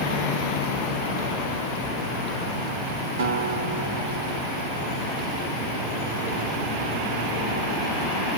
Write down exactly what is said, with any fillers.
(no speech)